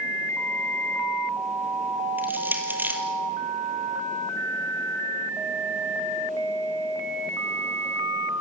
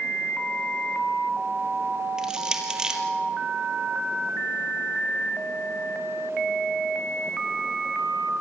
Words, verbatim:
(no speech)